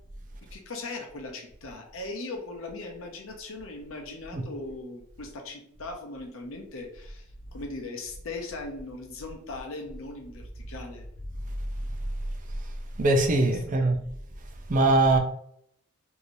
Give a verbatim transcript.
Che cosa era quella città? E io con la mia immaginazione ho immaginato questa città fondamentalmente, come dire, estesa in orizzontale e non in verticale. Beh sì, eh, ma